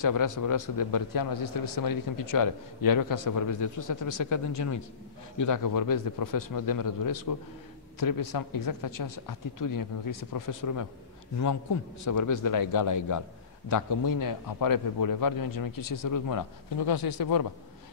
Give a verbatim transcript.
Vrea să vorbească de Bărteanu, a zis trebuie să mă ridic în picioare. Iar eu, ca să vorbesc de Tustea, trebuie să cad în genunchi. Eu, dacă vorbesc de profesorul meu, Demir Rădurescu, trebuie să am exact aceeași atitudine, pentru că este profesorul meu. Nu am cum să vorbesc de la egal la egal. Dacă mâine apare pe bulevard, eu în genunchi și sărut mâna. Pentru că asta este vorba.